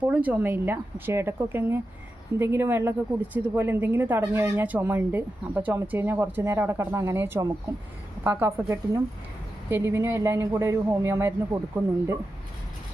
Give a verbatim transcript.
എപ്പോഴും ചുമയില്ല, പക്ഷേ ഇടയ്ക്കൊക്കെ അങ്ങ് എന്തെങ്കിലും വെള്ളമൊക്കെ കുടിച്ചതുപോലെ എന്തെങ്കിലും തടഞ്ഞു കഴിഞ്ഞാൽ ചുമ ഉണ്ട്. അപ്പോൾ ചുമച്ച് കഴിഞ്ഞാൽ കുറച്ച് നേരം അവിടെ കിടന്ന് അങ്ങനെ ചുമക്കും. അപ്പോൾ ആ കഫക്കെട്ടിനും എലിവിനും എല്ലാവരും കൂടെ ഒരു ഹോമിയോ മരുന്ന് കൊടുക്കുന്നുണ്ട്.